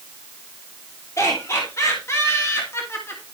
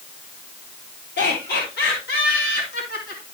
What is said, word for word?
(no speech)